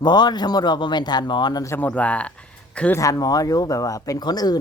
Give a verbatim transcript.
บ่สมมุติว่าบ่แม่นทานหมอนั่นสมมุติว่าคือทานหมออยู่แบบว่าเป็นคนอื่น